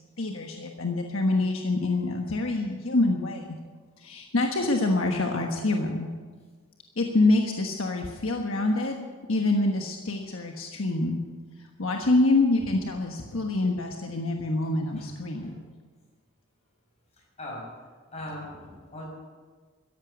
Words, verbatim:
leadership, and determination in a very human way. Not just as a martial arts hero, it makes the story feel grounded even when the stakes are extreme. Watching him, you can tell he's fully invested in every moment on screen. Oh, um, on